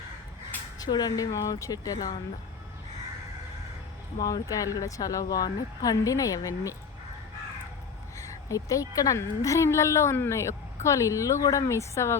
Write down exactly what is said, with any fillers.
చూడండి మామిడి చెట్టు ఎలా ఉందో. మామిడికాయలు కూడా చాలా బాగున్నాయి, పండినాయి అవన్నీ. అయితే ఇక్కడ అందరి ఇళ్ళల్లో ఉన్నాయి, ఒక్క ఇల్లు కూడా మిస్ అవ్వ